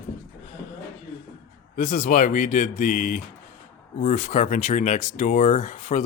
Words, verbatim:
This is why we did the roof carpentry next door for